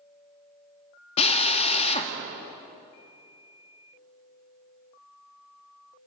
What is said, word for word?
(no speech)